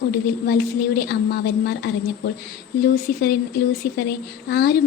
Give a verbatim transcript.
ഒടുവിൽ വത്സലയുടെ അമ്മാവന്മാർ അറിഞ്ഞപ്പോൾ ലൂസിഫറിൻ ലൂസിഫറെ ആരും